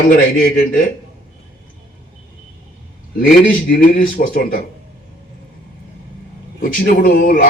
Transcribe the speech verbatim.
గారి ఐడియా ఏంటంటే లేడీస్ డెలివరీస్కి వస్తూ ఉంటారు. వచ్చినప్పుడు